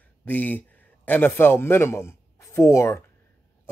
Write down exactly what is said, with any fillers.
the N F L minimum for